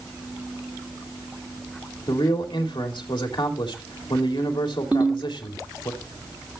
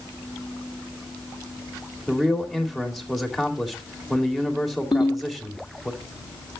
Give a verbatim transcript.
The real inference was accomplished when the universal proposition was